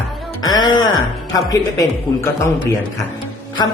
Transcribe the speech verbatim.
อ่าทำคลิปไม่เป็นคุณก็ต้องเรียนค่ะ